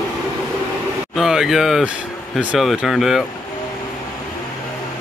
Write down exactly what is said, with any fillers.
Alright guys, this is how they turned out.